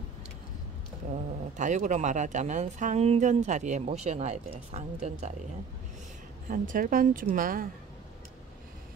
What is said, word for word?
어, 다육으로 말하자면 상전 자리에 모셔놔야 돼요. 상전 자리에 한 절반쯤만